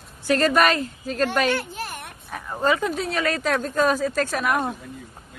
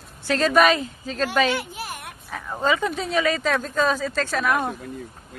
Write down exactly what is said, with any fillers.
Say goodbye. Say goodbye. Uh, we'll continue later because it takes an hour.